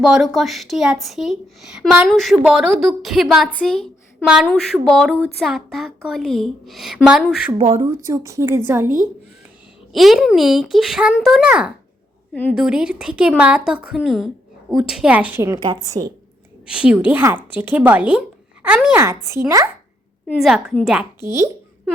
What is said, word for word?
বড় কষ্টে আছে, মানুষ বড় দুঃখে বাঁচে, মানুষ বড় চাতা কলে, মানুষ বড় চোখের জলে। এর নেই কি সান্ত্বনা? দূরের থেকে মা তখনই উঠে আসেন কাছে, শিউরে হাত রেখে বলেন, আমি আছি না? যখন ডাকি